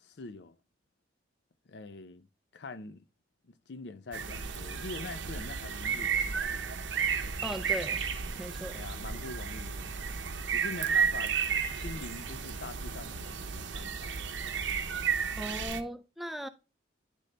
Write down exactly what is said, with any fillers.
是有诶看经典赛表演，我记得那次人在海滨路。哦，对，没错。对啊，蛮不容易的，只是没办法亲临就是大自然的。哦，那